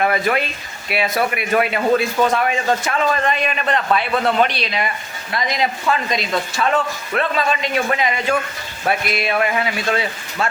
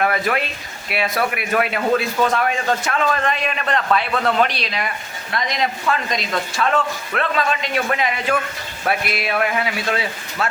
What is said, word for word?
હવે જોઈ કે છોકરી જોઈને હું રિસ્પોન્સ આવે છે તો ચાલો જઈએ અને બધા ભાઈબંધો મળીએ ને ના જઈને ફન કરી તો ચાલો બ્લોગમાં કન્ટિન્યુ બન્યા રહેજો. બાકી હવે હે ને મિત્રો મારા